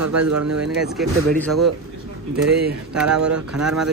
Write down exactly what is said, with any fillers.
Surprise गर्ने होइन guys. Cake त भेटिसक्यो धेरै टाढाबाट खनारमा